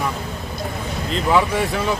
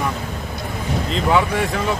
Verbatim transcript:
ఈ భారతదేశంలో